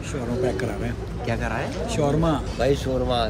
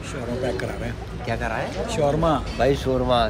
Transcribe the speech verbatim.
Shawarma pack करा रहे हैं। क्या करा है? शौरमा भाई, शौरमा